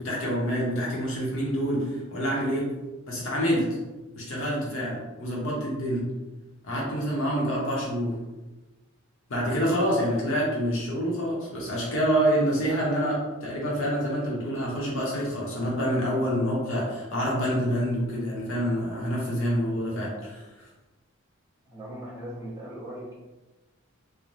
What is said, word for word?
وتحت عمال وتحت المشرفين دول، ولا اعمل ايه؟ بس اتعاملت واشتغلت فعلا وظبطت الدنيا. قعدت مثلا معاهم يجي اربع شهور. بعد كده خلاص يعني طلعت من الشغل وخلاص. بس عشان كده بقى النصيحة ان انا تقريبا فعلا زي ما انت بتقول هخش بقى سايت خرسانات بقى من اول الموقع، اعرف بند بند وكده يعني فعلا هنفذ يعني الموضوع ده فعلا. على العموم احنا لازم نتقابل قريب كده.